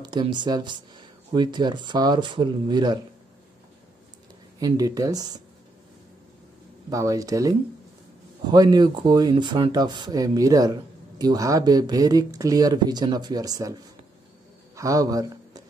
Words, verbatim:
themselves with your powerful mirror. In details, Baba is telling, when you go in front of a mirror, you have a very clear vision of yourself. However,